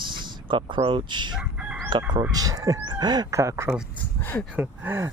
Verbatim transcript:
cockroach cockroach cockroach